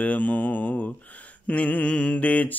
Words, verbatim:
നിന്റെ